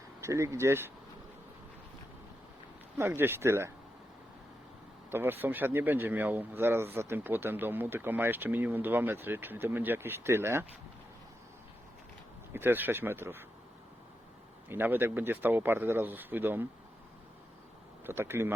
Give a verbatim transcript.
Czyli gdzieś, no gdzieś tyle. To wasz sąsiad nie będzie miał zaraz za tym płotem domu, tylko ma jeszcze minimum dwa metry, czyli to będzie jakieś tyle. I to jest sześć metrów. I nawet jak będzie stał oparty teraz o swój dom, to ta klima